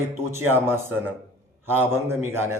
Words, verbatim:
तोची आमासन हा अभंग मी गाण्यात